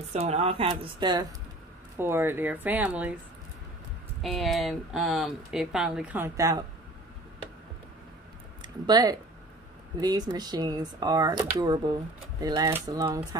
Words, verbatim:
doing all kinds of stuff for their families, and um, it finally conked out. But these machines are durable. They last a long time.